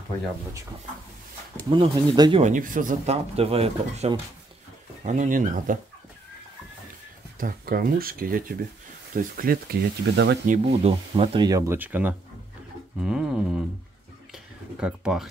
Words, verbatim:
по яблочку. Много не даю, они все затаптывают. В общем, оно не надо. Так, кормушки я тебе... То есть клетки я тебе давать не буду. Смотри, яблочко, на. М-м-м, как пахнет.